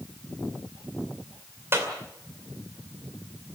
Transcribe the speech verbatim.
(no speech)